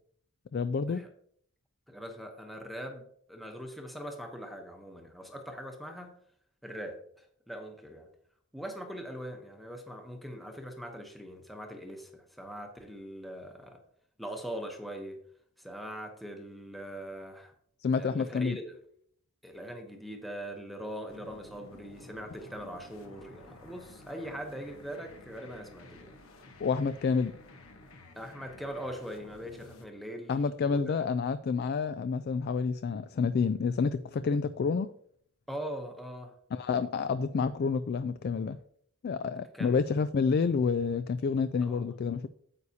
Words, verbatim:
راب برضو. انا انا الراب مغروس فيه، بس انا بسمع كل حاجه عموما يعني، بس اكتر حاجه بسمعها الراب، لا انكر يعني. وبسمع كل الالوان يعني، بسمع ممكن على فكره سمعت لشيرين، سمعت الاليسا، سمعت ال- الاصاله شويه، سمعت ال سمعت احمد كامل. الفريق، الاغاني الجديده لرا- لرامي صبري، سمعت لتامر عاشور يعني. بص اي حد هيجي في بالك غالبا انا سمعت له. واحمد كامل. احمد كامل اه شويه، ما بقتش اخاف من الليل احمد و... كامل ده انا قعدت معاه مثلا حوالي سنه سنتين، سنه الك- فاكر انت الكورونا؟ اه اه. انا قضيت معاه كورونا كلها احمد كامل ده. ما كان بقتش اخاف من الليل، وكان في اغنيه تانية برضو اه كده مش.